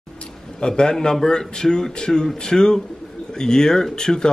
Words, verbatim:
Uh, Ben number two two two, year two thousand.